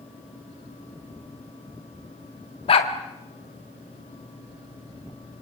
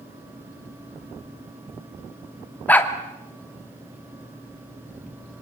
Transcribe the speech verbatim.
(no speech)